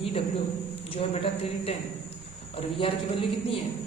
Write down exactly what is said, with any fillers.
E W जो है बेटा थ्री टेन और वी आर की वैल्यू कितनी है